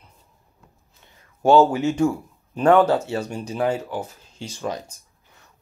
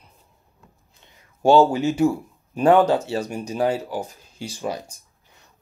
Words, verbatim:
What will he do now that he has been denied of his rights?